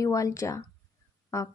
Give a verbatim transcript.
igual ya. Ok.